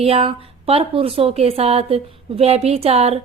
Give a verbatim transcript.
या पर पुरुषों के साथ व्यभिचार